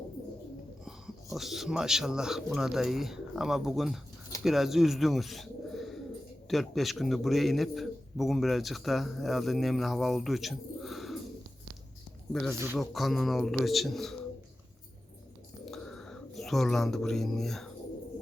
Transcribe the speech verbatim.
Olsun, maşallah buna da iyi. Ama bugün biraz üzdünüz. dört beş gündür buraya inip bugün birazcık da herhalde nemli hava olduğu için, biraz da dokkanın olduğu için zorlandı buraya inmeye.